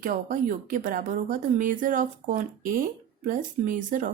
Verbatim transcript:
क्या होगा, योग के बराबर होगा। तो measure of cone A plus measure of